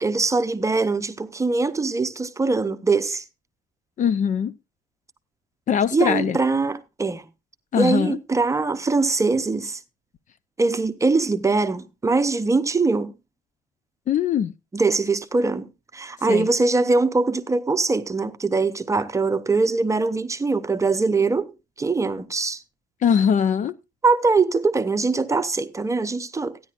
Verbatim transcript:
eles só liberam, tipo, quinhentos vistos por ano desse. Uhum. Pra E aí, Austrália. pra... É. E aí, Aham. pra franceses, eles, eles liberam mais de vinte mil Hum, desse visto por ano. Aí sei. você já vê um pouco de preconceito, né? Porque daí, tipo, ah, pra europeu eles liberam vinte mil, pra brasileiro, quinhentos. Aham. Até aí tudo bem, a gente até aceita, né? A gente tolera.